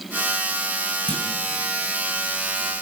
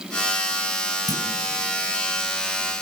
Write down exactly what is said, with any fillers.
(no speech)